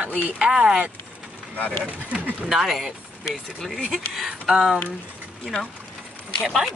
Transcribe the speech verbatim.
at not at not at basically um you know, you can't find it.